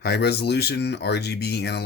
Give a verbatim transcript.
High resolution R G B analog